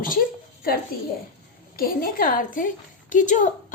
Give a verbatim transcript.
घोषित करती है। कहने का अर्थ है कि जो